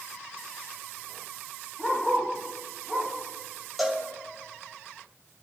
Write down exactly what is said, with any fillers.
(no speech)